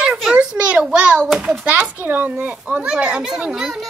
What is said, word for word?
first made a well with a basket on the on the part I'm sitting on.